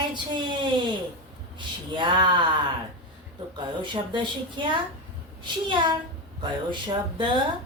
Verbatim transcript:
છે શિયાળ. તો કયો શબ્દ શીખ્યા? શિયાળ. કયો શબ્દ?